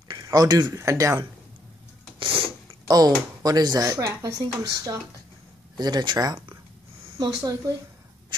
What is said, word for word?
Oh, dude, head down. Oh, what is that? Crap, I think I'm stuck. Is it a trap? Most likely.